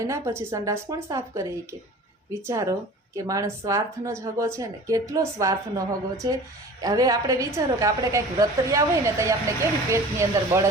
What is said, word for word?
એના પછી સંડાસ પણ સાફ કરે કે વિચારો કે માણસ સ્વાર્થનો જ હગો છે ને, કેટલો સ્વાર્થનો હગો છે. હવે આપણે વિચારો કે આપણે કંઈક વ્રત રહ્યા હોય ને તો આપણે કેવી પેટની અંદર બળદ